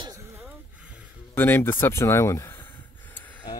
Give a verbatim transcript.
The name Deception Island.